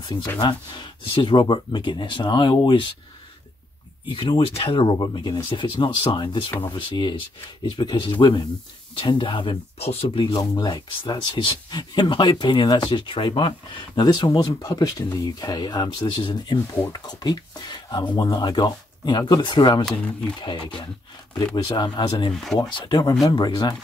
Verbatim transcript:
things like that. This is Robert McGuinness, and I always, you can always tell a Robert McGuinness, if it's not signed, this one obviously is, is because his women tend to have impossibly long legs. That's his, in my opinion, that's his trademark. Now this one wasn't published in the U K, um, so this is an import copy, um, and one that I got, you know, I got it through Amazon U K again, but it was um, as an import, so I don't remember exactly